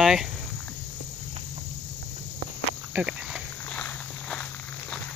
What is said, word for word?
Okay.